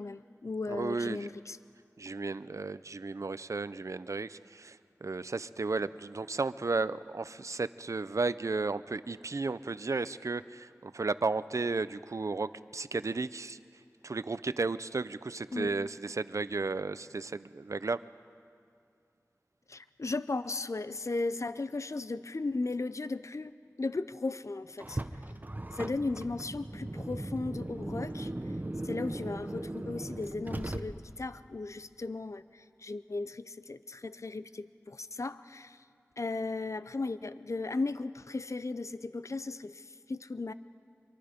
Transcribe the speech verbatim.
même, ou euh, oui, Jimi Hendrix. Jimi, euh, Jimi Morrison, Jimi Hendrix. Euh, ça c'était ouais, la, donc ça on peut en, cette vague un peu hippie, on peut dire, est-ce que on peut l'apparenter du coup au rock psychédélique? Tous les groupes qui étaient à Woodstock, du coup, c'était mmh. c'était cette vague, euh, c'était cette vague-là. Je pense, ouais. C'est, ça a quelque chose de plus mélodieux, de plus, de plus profond, en fait. Ça donne une dimension plus profonde au rock. C'est là où tu vas retrouver aussi des énormes solos de guitare, où justement, euh, Jimi Hendrix était très très réputé pour ça. Euh, après, moi, il y a, le, un de mes groupes préférés de cette époque-là, ce serait Fleetwood Mac.